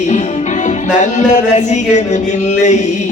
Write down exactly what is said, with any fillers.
நல்ல ரசிகனும் இல்லை.